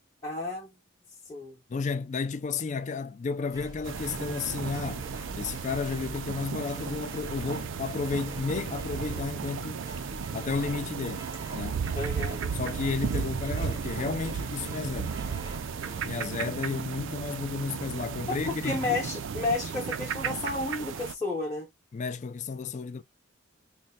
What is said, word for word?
Ah, sim. Nojento. Daí, tipo assim, aque- deu pra ver aquela questão assim, ah, esse cara já viu que aqui é mais barato, eu vou, apro- eu vou aproveitar, me aproveitar enquanto até o limite dele, né? Aham. Só que ele pegou o cara errado, porque realmente isso me azeda. Me azeda e eu nunca mais vou comer as coisas lá. É Comprei porque aquele, mexe, mexe com essa questão da saúde da pessoa, né? mexe com a questão da saúde da...